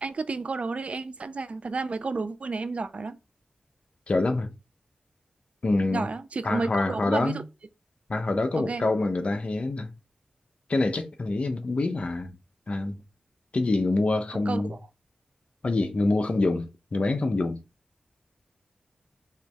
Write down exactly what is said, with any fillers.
Anh cứ tìm câu đố đi, em sẵn sàng. Thật ra mấy câu đố vui này em giỏi lắm. Giỏi lắm hả? Ừ. Em giỏi lắm. Chỉ có À, mấy câu hồi đố hồi mà ví đó dụ. à, hồi đó có Ok. một câu mà người ta hay ấy nè, cái này chắc anh nghĩ em cũng biết là à, cái gì người mua không Câu có gì, người mua không dùng, người bán không dùng.